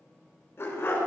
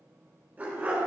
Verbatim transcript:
(no speech)